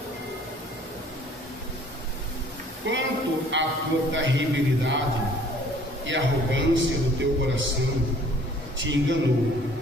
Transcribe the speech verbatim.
Quanto à flor da rebelidade e arrogância do teu coração te enganou,